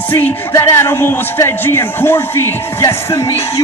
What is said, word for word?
See, that animal was fed G M corn feed. Yes, the meat you